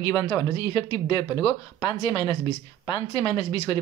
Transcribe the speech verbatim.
given छ भनेपछि effective death भनेको पाँच सय माइनस बीस पाँच सय माइनस बीस कति